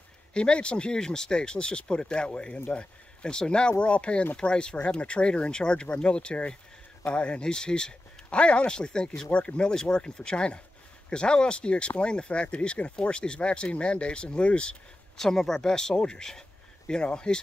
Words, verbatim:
he made some huge mistakes, let's just put it that way. And uh, and so now we're all paying the price for having a traitor in charge of our military. Uh, and he's, he's, I honestly think he's working, Milley's working for China. Because how else do you explain the fact that he's going to force these vaccine mandates and lose some of our best soldiers? You know, he's,